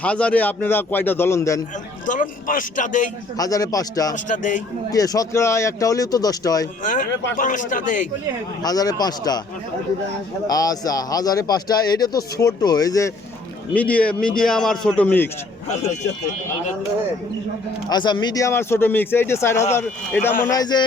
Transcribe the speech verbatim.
হাজারে আপনারা কয়টা দলন দেন? দলন পাঁচটা দেই। হাজারে পাঁচটা পাঁচটা দেই। কে শতকরা একটা হলেও তো দশটা হয়। পাঁচটা দেই হাজারে পাঁচটা। আচ্ছা হাজারে পাঁচটা। এটা তো ছোট, এই যে মিডিয়াম মিডিয়াম আর ছোট মিক্স। আচ্ছা মিডিয়াম আর ছোট মিক্স, এইটা চার হাজার। এটা মনে হয় যে